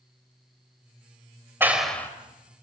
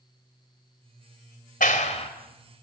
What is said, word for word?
(no speech)